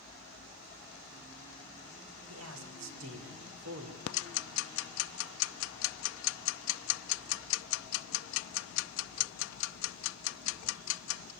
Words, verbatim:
Yes, it's Steve. Fully.